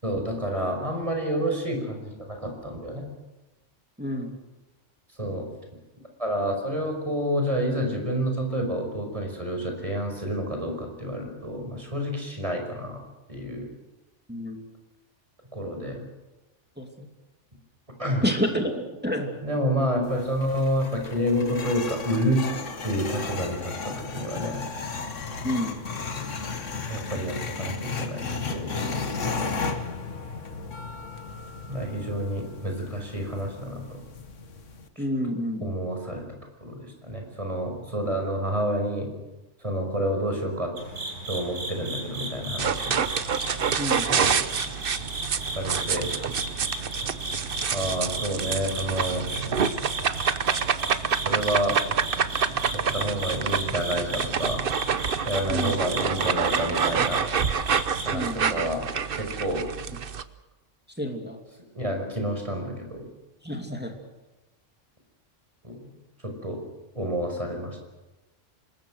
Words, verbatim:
そう、だから、あんまりよろしい感じじゃなかったんだよね。うん。そう。だから、それをこう、じゃあ、いざ自分の例えば弟にそれをじゃあ提案するのかどうかって言われると、まあ、正直しないかなっていううん。ところで。そうですね。でもまあ、やっぱりその、やっぱ綺麗事というか、売るっていう立場になった時にはね、うん。やっぱりやっていかなきゃいけないけど、まあ、非常に難しい話だなと思わされたところでしたね。その相談の母親にそのこれをどうしようかと思ってるんだけどみたいな話をされて、ああそうね、そのそれはやった方がいいんじゃないかとかやらない方がいいんじゃないかみたいな話とかは結構してるんだ。いや昨日したんだけどちょっと思わされました。